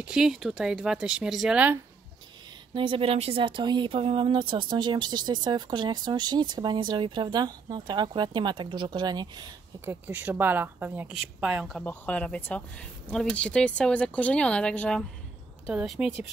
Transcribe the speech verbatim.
Tutaj dwa te śmierdziele. No i zabieram się za to i powiem wam, no co, z tą ziemią przecież to jest całe w korzeniach, z tą już się nic chyba nie zrobi, prawda? No to akurat nie ma tak dużo korzeni, jak jakiegoś robala, pewnie jakiś pająk albo cholera wie co. Ale widzicie, to jest całe zakorzenione, także to do śmieci